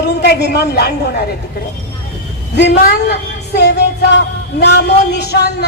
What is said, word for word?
काय विमान लँड होणार आहे तिकडे. विमान सेवेचा नामो निशान